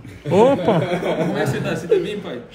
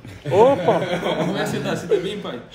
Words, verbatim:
Opa! Como é que você tá? Você tá bem, pai?